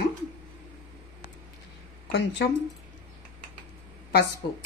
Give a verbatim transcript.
కొంచెం పసుపు,